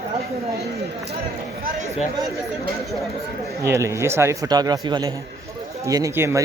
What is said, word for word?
ये ले, ये सारे फोटोग्राफी वाले हैं, यानी कि